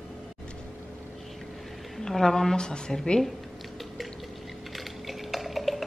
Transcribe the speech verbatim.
Ahora vamos a servir.